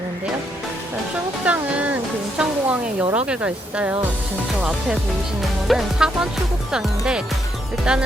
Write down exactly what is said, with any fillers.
있는데요. 출국장은 그 인천공항에 여러 개가 있어요. 지금 저 앞에 보이시는 거는 사 번 출국장인데 일단은